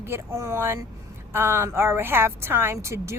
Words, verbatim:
get on um, or have time to do